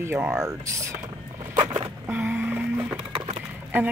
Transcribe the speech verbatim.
yards. Um, and I